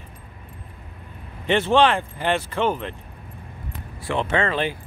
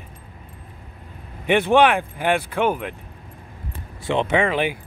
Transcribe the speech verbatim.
His wife has COVID. So apparently